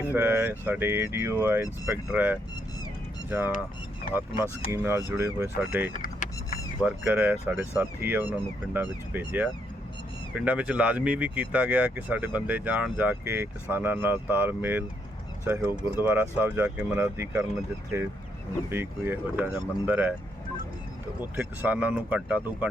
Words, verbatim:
ਹੈ, ਸਾਡੇ A D O ਹੈ, ਇੰਸਪੈਕਟਰ ਹੈ ਜਾਂ ਆਤਮਾ ਸਕੀਮ ਨਾਲ ਜੁੜੇ ਹੋਏ ਸਾਡੇ ਵਰਕਰ ਹੈ, ਸਾਡੇ ਸਾਥੀ ਹੈ, ਉਹਨਾਂ ਨੂੰ ਪਿੰਡਾਂ ਵਿੱਚ ਭੇਜਿਆ। ਪਿੰਡਾਂ ਵਿੱਚ ਲਾਜ਼ਮੀ ਵੀ ਕੀਤਾ ਗਿਆ ਕਿ ਸਾਡੇ ਬੰਦੇ ਜਾਣ, ਜਾ ਕੇ ਕਿਸਾਨਾਂ ਨਾਲ ਤਾਲਮੇਲ, ਚਾਹੇ ਉਹ ਗੁਰਦੁਆਰਾ ਸਾਹਿਬ ਜਾ ਕੇ ਮਨਦੀ ਕਰਨ, ਜਿੱਥੇ ਵੀ ਕੋਈ ਇਹੋ ਜਿਹਾ ਮੰਦਿਰ ਹੈ, ਅਤੇ ਉੱਥੇ ਕਿਸਾਨਾਂ ਨੂੰ ਘੰਟਾ ਦੋ ਘੰਟਾ